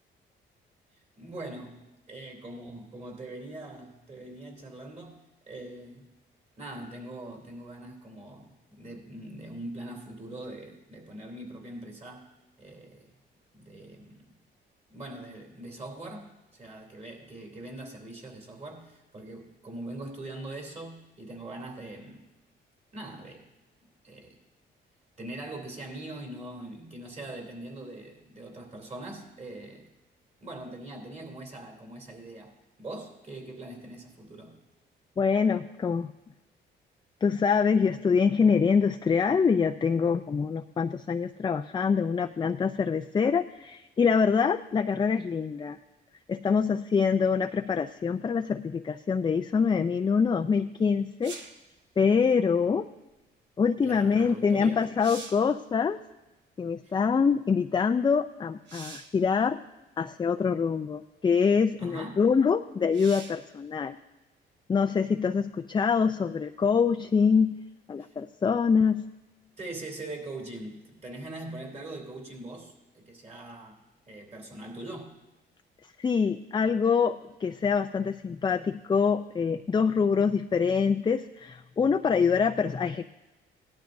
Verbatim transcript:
Bueno, eh, como, como te venía, te venía charlando, eh, nada, tengo, tengo ganas como de, de un plan a futuro de, de poner mi propia empresa eh, de, bueno, de, de software, o sea, que, ve- que, que venda servicios de software, porque como vengo estudiando eso y tengo ganas de, nada, de eh, tener algo que sea mío y no, que no sea dependiendo de, de otras personas. Eh, bueno, tenía, tenía como esa, como esa idea. ¿Vos qué, qué planes tenés a futuro? Bueno, como tú sabes, yo estudié ingeniería industrial y ya tengo como unos cuantos años trabajando en una planta cervecera y la verdad, la carrera es linda. Estamos haciendo una preparación para la certificación de ISO nueve mil uno dos mil quince, pero La, últimamente ok, me han ok. pasado cosas que me están invitando a, a girar hacia otro rumbo, que es en Ajá. el rumbo de ayuda personal. No sé si tú has escuchado sobre el coaching a las personas. Sí, sí, sí, de coaching. ¿Tenés ganas de ponerte algo de coaching vos? eh, Que sea eh, personal tuyo. Sí, algo que sea bastante simpático, eh, dos rubros diferentes. Uno para ayudar a, pers- a ejecutar